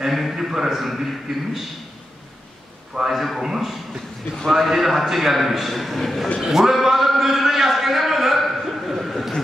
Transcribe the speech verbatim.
emekli parasını biriktirmiş, faize koymuş, faizleri hacca gelmiş. Buraya bağlı gözüne yaş gelemiyor lan.